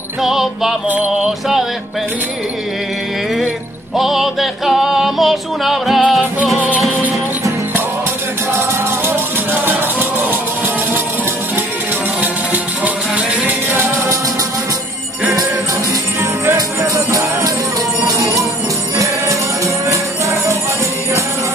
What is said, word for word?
Nos vamos a despedir, os dejamos un abrazo, os dejamos un abrazo, con alegría, que nos sigue